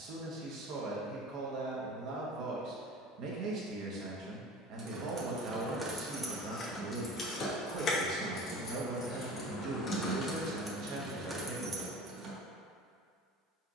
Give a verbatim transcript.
As soon as he saw it, he called out in a loud voice, "Make haste, dear Sancho, and behold what thou wilt receive from not to do. Quickly, Sancho, know what thou can do, for wizards and enchanters are capable."